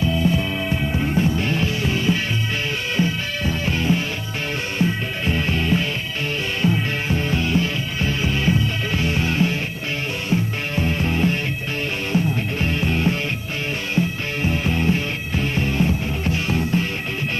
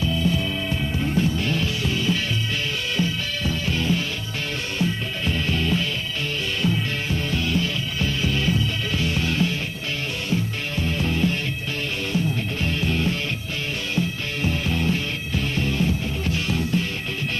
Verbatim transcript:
(no speech)